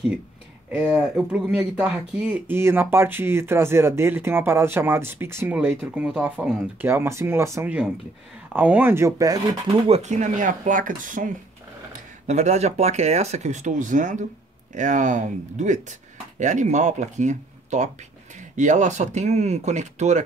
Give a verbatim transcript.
Aqui. É, eu plugo minha guitarra aqui e na parte traseira dele tem uma parada chamada Speak Simulator, como eu estava falando, que é uma simulação de ampli. Aonde eu pego e plugo aqui na minha placa de som. Na verdade a placa é essa que eu estou usando, é a Do It. É animal a plaquinha, top. E ela só tem um conector